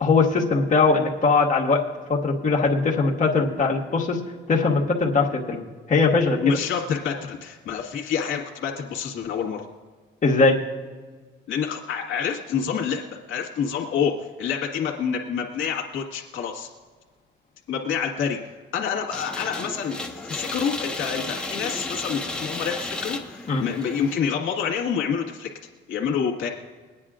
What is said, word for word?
هو السيستم بتاعه انك تقعد على الوقت فتره كبيره لحد ما تفهم الباترن بتاع البروسيس، تفهم الباترن تعرف تقتله. هي ما فيهاش غير دي. مش شرط الباترن، ما في في احيانا كنت بقتل البروسيس من اول مره. ازاي؟ لان عرفت نظام اللعبه، عرفت نظام اوه اللعبه دي مبنيه على الدوج، خلاص مبنيه على الباري. انا انا انا مثلا تفتكروا انت انت في ناس مثلا هم لا يفتكروا يمكن يغمضوا عينيهم ويعملوا ديفليكت، يعملوا باك